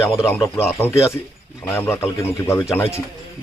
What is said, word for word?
আমাদের আমরা পুরো আতঙ্কে আছি থানায় আমরা কালকে মৌখিকভাবে জানাইছি